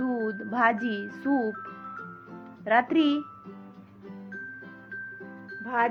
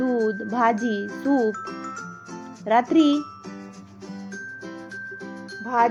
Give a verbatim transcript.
दूध, भाजी, सूप. रात्री भाजी